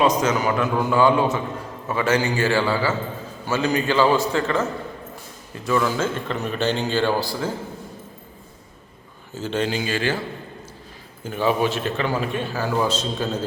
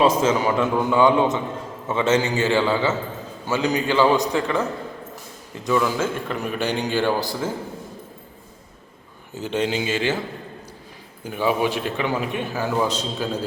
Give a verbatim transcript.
వస్తాయి అన్నమాట. రెండు హాల్లో ఒక ఒక డైనింగ్ ఏరియా లాగా. మళ్ళీ మీకు ఇలా వస్తే ఇక్కడ ఇది చూడండి, ఇక్కడ మీకు డైనింగ్ ఏరియా వస్తుంది. ఇది డైనింగ్ ఏరియా. దీనికి ఆపోజిట్ ఇక్కడ మనకి హ్యాండ్ వాష్ సింక్ అనేది